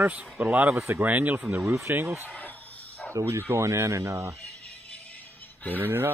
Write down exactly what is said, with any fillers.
but a lot of it's the granule from the roof shingles. So we're just going in and uh, cleaning it up.